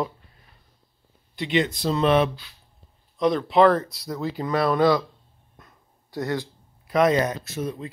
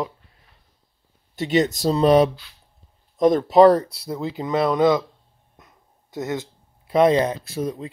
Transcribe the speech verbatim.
to get some uh, other parts that we can mount up to his kayak so that we